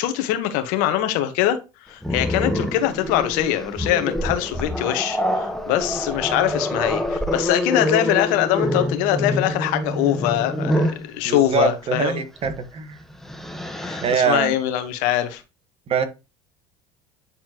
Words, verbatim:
شفت فيلم كان فيه معلومة شبه كده. هي كانت تركيا هتطلع روسيا روسيا من الاتحاد السوفيتي وش. بس مش عارف اسمها ايه. بس اكيد هتلاقي في الاخر ادام انت قلت كده هتلاقي في الاخر حاجة اوفا آه، شوفا بالظبط. فاهم. اسمها هي ايه؟ لا مش عارف. بلد